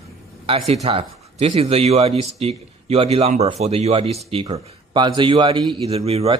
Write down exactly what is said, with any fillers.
I C type. This is the U I D stick U I D number for the U I D sticker, but the U I D is rewrite